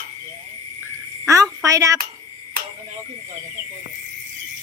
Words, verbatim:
เอาไฟดับ